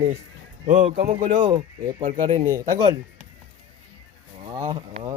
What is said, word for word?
Oh, kamu gulo. Epal ka rin eh. Tagol. Ah, ah.